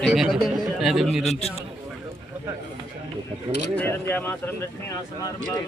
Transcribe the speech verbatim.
మీరు